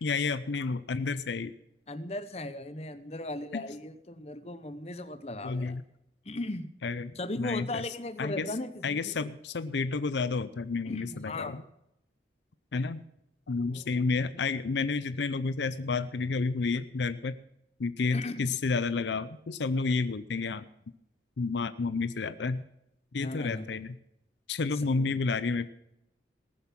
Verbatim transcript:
या ये अपनी वो अंदर से आई? अंदर से आएगा, इन्हें अंदर वाली आई है, तो मेरे को मम्मी से मत लगाओ यार। ओके। सभी को होता है, नाइस। लेकिन एक वो आई रहता है गेस, ना आई किसी गेस को। सब सब बेटों को ज्यादा होता है अपनी मम्मी से लगाव, हाँ। है ना? सेम है। आई मैंने भी जितने लोगों से ऐसे बात करी कभी हुई है घर पर कि किससे ज्यादा लगाव, तो सब लोग ये बोलते हैं कि हाँ, माँ मम्मी से ज्यादा है। ये तो रहता हाँ। ही है। चलो, मम्मी बुला रही है मेरे को।